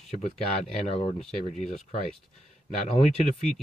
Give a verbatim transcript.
with God and our Lord and Savior Jesus Christ, not only to defeat